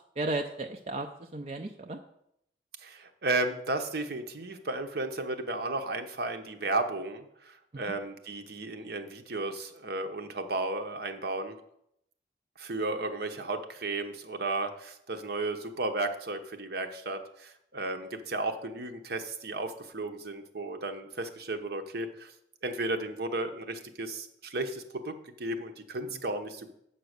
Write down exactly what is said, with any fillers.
wer da jetzt der echte Arzt ist und wer nicht, oder? Ähm, das definitiv. Bei Influencern würde mir auch noch einfallen die Werbung, Mhm. ähm, die die in ihren Videos, äh, unterbau einbauen für irgendwelche Hautcremes oder das neue Superwerkzeug für die Werkstatt. Ähm, gibt's ja auch genügend Tests, die aufgeflogen sind, wo dann festgestellt wurde, okay, entweder denen wurde 'n richtiges schlechtes Produkt gegeben und die können's gar nicht so